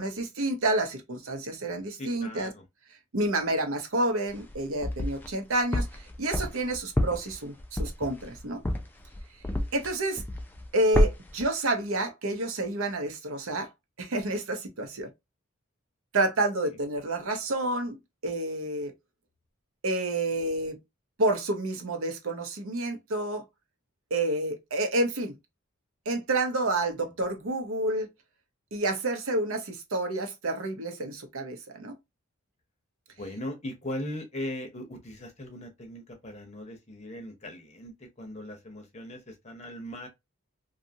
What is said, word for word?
es distinta, las circunstancias eran Sí, distintas. claro. Mi mamá era más joven, ella ya tenía ochenta años, y eso tiene sus pros y su- sus contras, ¿no? Entonces, eh, yo sabía que ellos se iban a destrozar en esta situación, tratando de Sí. tener la razón, eh, eh, por su mismo desconocimiento, eh, e- en fin, entrando al doctor Google y hacerse unas historias terribles en su cabeza, ¿no? Bueno, ¿y cuál, eh, u utilizaste alguna técnica para no decidir en caliente cuando las emociones están al máximo?